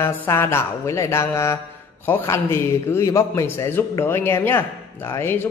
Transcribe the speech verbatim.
xa đạo với lại đang khó khăn thì cứ inbox mình sẽ giúp đỡ anh em nhá. Đấy, giúp